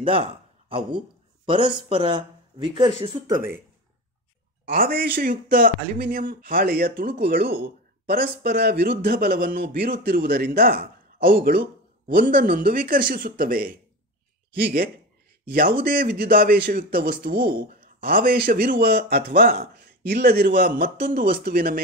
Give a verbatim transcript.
ಅವು ಪರಸ್ಪರ ವಿಕರ್ಷಿಸುತ್ತವೆ. ಆವೇಶಯುಕ್ತ ಅಲ್ಯೂಮಿನಿಯಂ ಹಾಳೆಯ ತುಣುಕುಗಳು ಪರಸ್ಪರ ವಿರುದ್ಧ ಬಲವನ್ನು ಬೀರುತ್ತಿರುವುದರಿಂದ ಅವುಗಳು ಒಂದನ್ನೊಂದು ವಿಕರ್ಷಿಸುತ್ತವೆ. ಹೀಗೆ ಯಾವುದೇ ವಿದ್ಯುದಾವೇಶಯುಕ್ತ ವಸ್ತುವು ಆವೇಶವಿರುವ ಅಥವಾ ಇಲ್ಲದಿರುವ ಮತ್ತೊಂದು ವಸ್ತುವಿನ